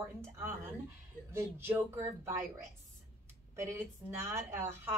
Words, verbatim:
on the Joker virus, but it's not a hot